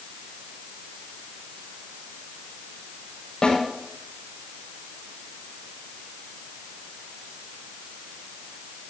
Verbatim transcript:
(no speech)